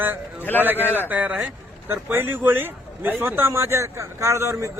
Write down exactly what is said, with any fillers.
गोळ्या घ्यायला तयार आहे. तर पहिली गोळी मी स्वतः माझ्या काळजावर मी